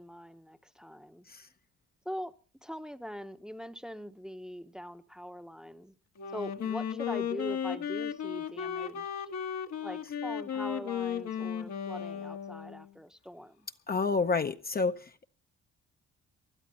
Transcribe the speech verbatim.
mind next time. So tell me then, you mentioned the downed power lines. So what should I do if I do see damaged, like fallen power lines or flooding outside after a storm? Oh, right. So